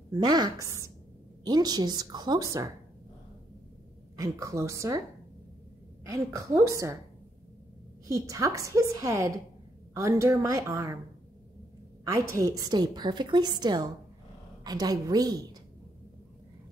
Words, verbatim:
Max inches closer and closer and closer. He tucks his head under my arm. I stay perfectly still and I read.